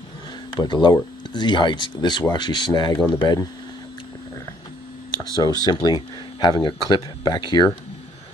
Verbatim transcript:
But the lower Z heights, this will actually snag on the bed. So simply having a clip back here